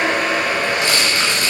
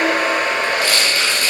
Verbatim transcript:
(no speech)